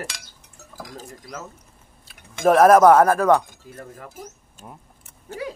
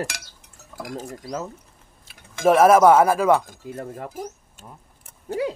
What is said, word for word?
Ano mo kilaw? Dol, anak ba? Anak dol ba? Kilaw gapon. Ha? Ini.